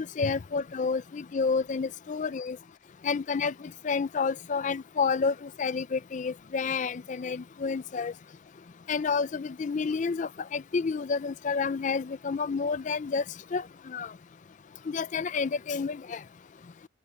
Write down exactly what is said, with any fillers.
to share photos, videos, and stories, and connect with friends also, and follow to celebrities, brands, and influencers. And also with the millions of active users, Instagram has become a more than just uh, just an entertainment app.